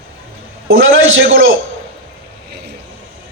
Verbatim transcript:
ওনারাই সেগুলো